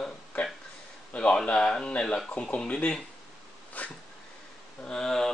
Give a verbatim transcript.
cách gọi là này là khùng khùng điên điên. uh,